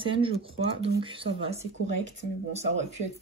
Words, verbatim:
je crois, donc ça va, c'est correct, mais bon, ça aurait pu être